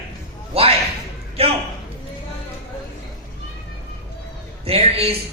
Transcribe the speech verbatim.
Why? क्यों? There is